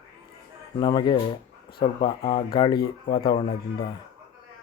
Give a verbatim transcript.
ನಮಗೆ ಸ್ವಲ್ಪ ಆ ಗಾಳಿ ವಾತಾವರಣದಿಂದ